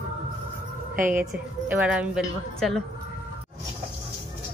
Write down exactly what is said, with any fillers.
হয়ে গেছে, এবার আমি বেলবো, চলো।